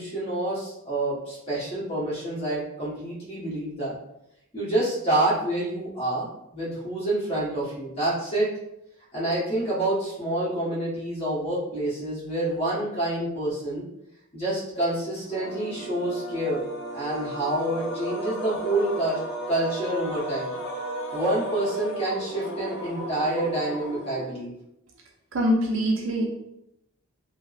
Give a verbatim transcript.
was uh, special permissions. I completely believe that. You just start where you are with who's in front of you. That's it. And I think about small communities or workplaces where one kind person just consistently shows care and how it changes the whole cul- culture over time. One person can shift an entire dynamic, I believe. Completely.